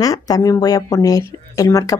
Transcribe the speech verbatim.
También voy a poner el marca